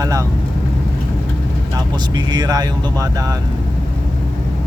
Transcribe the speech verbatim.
lang. Tapos bihira yung dumadaan.